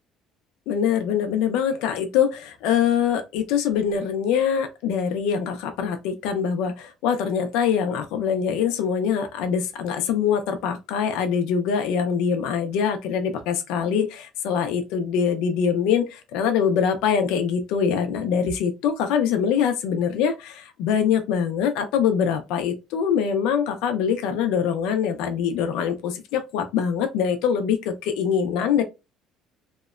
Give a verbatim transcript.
Bener bener bener banget, Kak, itu, eee, itu sebenarnya dari yang Kakak perhatikan bahwa, wah ternyata yang aku belanjain semuanya ada s nggak semua terpakai, ada juga yang diem aja akhirnya dipakai sekali, setelah itu dia didiemin, ternyata ada beberapa yang kayak gitu ya. Nah dari situ Kakak bisa melihat sebenarnya banyak banget atau beberapa itu memang Kakak beli karena dorongan yang tadi, dorongan impulsifnya kuat banget dan itu lebih ke keinginan dan